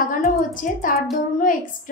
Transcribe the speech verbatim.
লাগানো হচ্ছে তার দরুনও এক্সট্রা